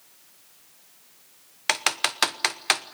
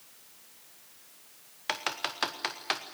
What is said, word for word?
(no speech)